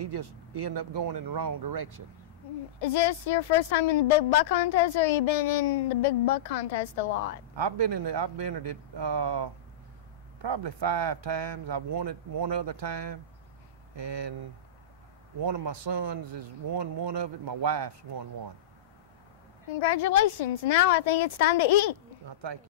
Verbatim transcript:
He just ended up going in the wrong direction. Is this your first time in the big buck contest, or you been in the big buck contest a lot? I've been in the, I've been in it uh, probably five times. I've won it one other time, and one of my sons has won one of it. My wife's won one. Congratulations. Now I think it's time to eat. Uh, thank you.